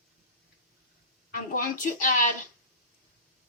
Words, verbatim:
I'm going to add